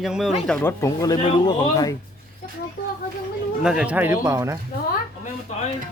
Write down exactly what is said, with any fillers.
ยังไม่ลงจากรถผมก็เลยไม่รู้ว่าของใครเจ้าของตัวเขายังไม่รู้น่าจะใช่หรือเปล่านะ